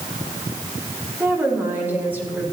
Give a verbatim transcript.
Never mind, answered Rebecca.